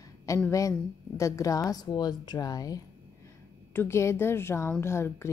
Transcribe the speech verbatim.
And when the grass was dry, together round her grave